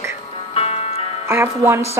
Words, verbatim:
I have one side.